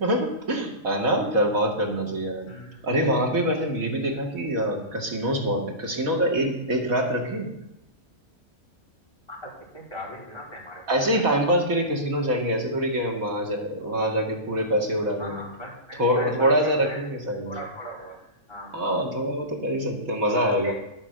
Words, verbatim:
है ना, कर बहुत करना चाहिए यार। अरे वहां पे मैंने ये भी देखा कि कसिनोज बहुत है, कसिनो का एक एक रात रखे। हाँ, कितने चार्जेस ना थे हमारे पास ऐसे ही टाइम पास के लिए कसिनो जाएंगे, ऐसे थोड़ी कि हम वहां जा वहां जाके पूरे पैसे उड़ा देंगे। हाँ बस थोड़ा टाइम थोड़ा पास सा के लिए, रखेंगे साइड में। थोड़ा थोड़ा बहुत। हाँ हाँ, थोड़ा बहुत तो कर ही सकते हैं, मजा आएगा।